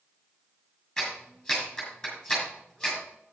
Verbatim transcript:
(no speech)